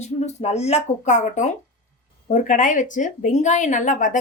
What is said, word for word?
Vegetables நல்லா cook ஆகட்டும். ஒரு கடாய் வச்சு வெங்காயம் நல்லா வதக்க